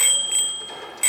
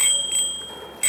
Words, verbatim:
(no speech)